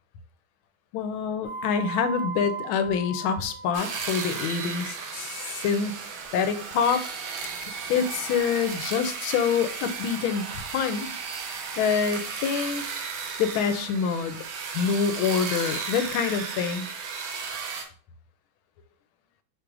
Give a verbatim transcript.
Well, I have a bit of a soft spot for the eighties synthetic pop. It's uh, just so upbeat and fun. Uh, think Depeche Mode, New Order, that kind of thing.